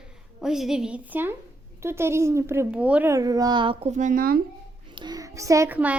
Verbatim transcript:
Ось дивіться, тут різні прибори, раковина, все як має